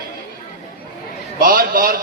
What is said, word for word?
बार बार